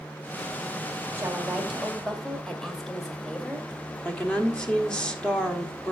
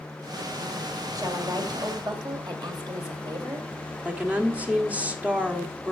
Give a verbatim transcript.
Shall I write to old Buffalo and ask him as a favor? Like an unseen star